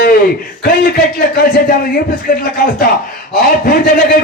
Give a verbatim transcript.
కళ్ళు కట్ల కలిసే బిస్కెట్ల కలుస్తా ఆ పూజ